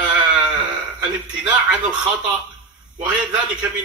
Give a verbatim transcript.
الامتناع عن الخطأ وغير ذلك من